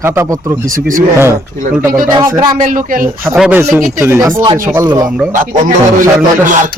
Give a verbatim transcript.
খাতাপত্র কিছু কিছু উল্টাপাল্টা আছে গ্রামের লোকের সকালবেলা আমরা